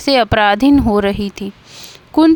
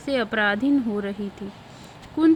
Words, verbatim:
से अपराधीन हो रही थी। कुंती